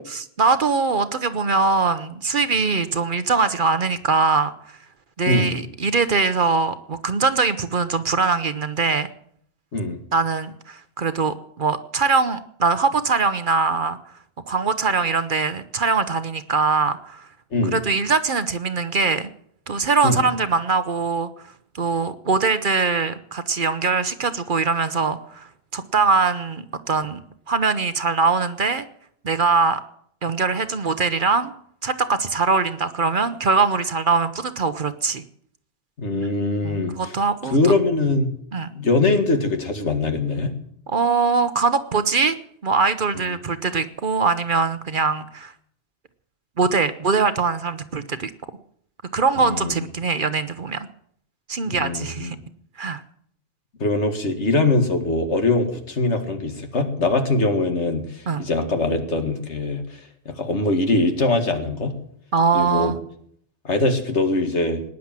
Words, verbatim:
나도 어떻게 보면 수입이 좀 일정하지가 않으니까 내 음, 일에 대해서 뭐 금전적인 부분은 좀 불안한 게 있는데 음, 나는 그래도 뭐 촬영, 나는 화보 촬영이나 뭐 광고 촬영 이런 데 촬영을 다니니까 그래도 음, 일 자체는 재밌는 게 또 새로운 사람들 음, 만나고 또 모델들 같이 연결시켜주고 이러면서 적당한 어떤 화면이 잘 나오는데 내가 연결을 해준 모델이랑 찰떡같이 잘 어울린다. 그러면 결과물이 잘 나오면 뿌듯하고 그렇지. 음, 음. 그것도 하고 또, 그러면은 응. 연예인들 되게 자주 만나겠네. 어, 간혹 보지? 뭐 아이돌들 볼 때도 있고 아니면 그냥 모델, 모델 활동하는 사람들 볼 때도 있고. 그- 그런 건 좀 음, 재밌긴 해, 연예인들 보면. 신기하지. 음. 그러면 혹시 일하면서 뭐 어려운 고충이나 그런 게 있을까? 나 같은 경우에는 응. 이제 아까 말했던 그 약간 업무 일이 일정하지 않은 거? 어, 그리고 알다시피 너도 이제